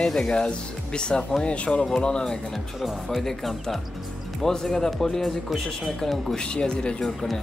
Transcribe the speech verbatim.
دیگه از بیست افغانی انشالله بالا نمیکنیم چرا فایده کمتر. باز دیگه در پالی ازی کوشش میکنیم گوشتی ازی را جور کنیم.